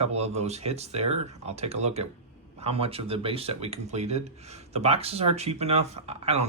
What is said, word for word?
couple of those hits there. I'll take a look at how much of the base set we completed. The boxes are cheap enough. I don't